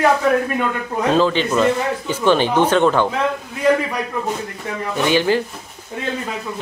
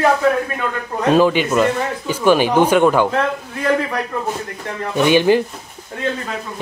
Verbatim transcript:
आपका Redmi Note eight Pro है। Note eight Pro है, इसको नहीं, दूसरे को उठाओ। Realme फाइव Pro खोल के देखते हैं हम यहाँ पर। Realme Realme five Pro